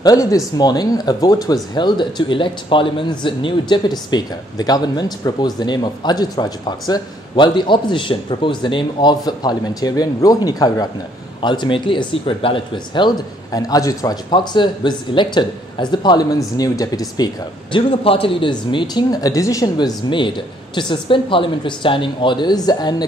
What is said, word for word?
Early this morning, a vote was held to elect Parliament's new Deputy Speaker. The government proposed the name of Ajith Rajapaksa, while the opposition proposed the name of parliamentarian Rohini Kaviratne. Ultimately, a secret ballot was held and Ajith Rajapaksa was elected as the Parliament's new Deputy Speaker. During a party leaders' meeting, a decision was made to suspend parliamentary standing orders and